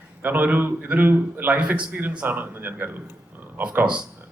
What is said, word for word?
കാരണം ഒരു ഇതൊരു ലൈഫ് എക്സ്പീരിയൻസ് ആണ് എന്ന് ഞാൻ കരുതുന്നു. Of course